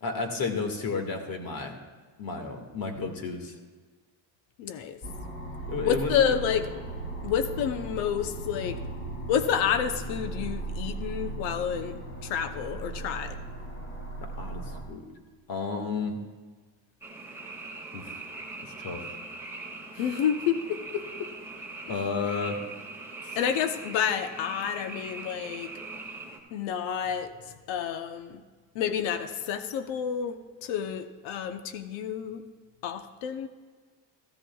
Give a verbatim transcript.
I'd say those two are definitely my my my go-tos. Nice. It, what's it was, the like? What's the most like? What's the oddest food you've eaten while in travel or tried? The oddest food. Um. It's tough. uh. And I guess by odd I mean like not um. maybe not accessible to um, to you often?